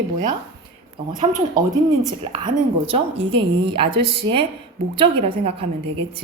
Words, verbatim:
뭐야? 어, 삼촌 어디 있는지를 아는 거죠. 이게 이 아저씨의 목적이라 생각하면 되겠지.